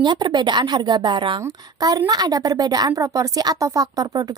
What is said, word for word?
Perbedaan harga barang karena ada perbedaan proporsi atau faktor produksi